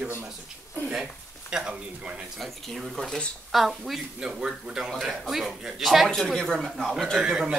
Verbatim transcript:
give her a message, okay? Yeah, oh, you want to hand it to me? Uh, can you record this? Uh, we. You, no, we're we're done with okay. that. So, yeah, just I want you to give her. A, no, I want you to give her a message.